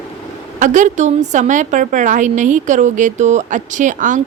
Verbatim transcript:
अगर तुम समय पर पढ़ाई नहीं करोगे तो अच्छे अंक